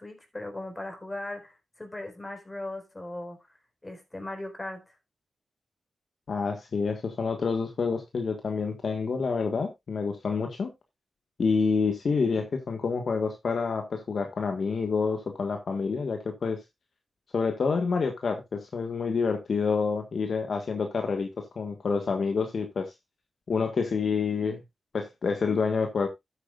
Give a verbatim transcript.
Switch, pero como para jugar Super Smash Bros. O este Mario Kart. Ah, sí, esos son otros dos juegos que yo también tengo, la verdad, me gustan mucho. Y sí, diría que son como juegos para pues jugar con amigos o con la familia, ya que pues sobre todo el Mario Kart, eso es muy divertido ir eh, haciendo carreritos con, con los amigos y pues uno que sí pues es el dueño de juego